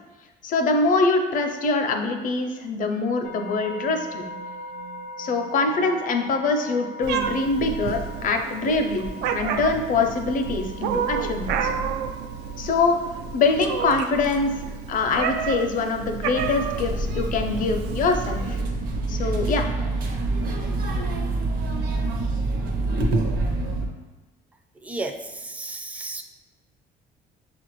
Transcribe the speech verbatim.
So, the more you trust your abilities, the more the world trusts you. So, confidence empowers you to dream bigger, act bravely, and turn possibilities into achievements. So, building confidence, uh, I would say, is one of the greatest gifts you can give yourself. So, yeah. Yes.